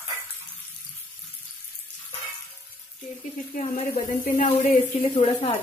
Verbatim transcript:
तेल के छिटके हमारे बदन पे ना उड़े इसके लिए थोड़ा सा